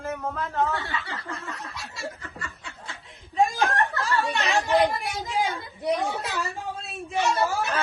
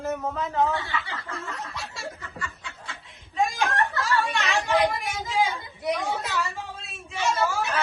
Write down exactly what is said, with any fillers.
Ano mo man, oh? Dali! Unahan mo muna, Angel! Unahan mo muna, Angel, oh!